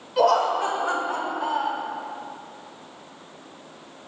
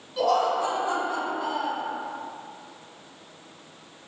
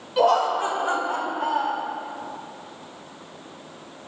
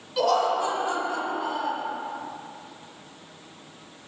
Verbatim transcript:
(no speech)